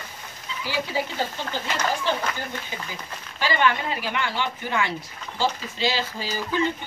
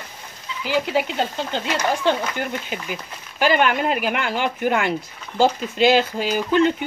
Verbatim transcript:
هي كده كده الخلطه ديت اصلا الطيور بتحبها، فانا بعملها يا جماعه انواع الطيور عندي، بط، فراخ، كل طيور